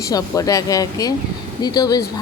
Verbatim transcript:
সব কটা একে একে দিতেও বেশ